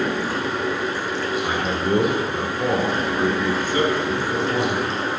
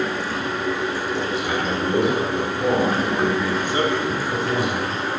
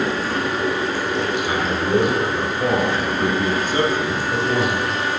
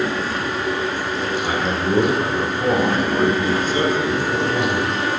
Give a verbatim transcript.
I have no qualms with the exception of one.